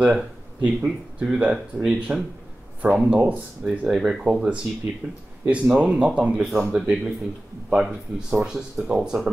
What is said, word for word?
the people to that region from north, they were called the Sea People, is known not only from the biblical, biblical sources, but also from